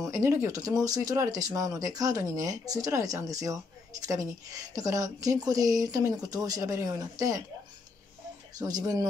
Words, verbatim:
エネルギーをとても吸い取られてしまうので、カードにね吸い取られちゃうんですよ、引くたびに。だから健康でいるためのことを調べるようになって、そう自分の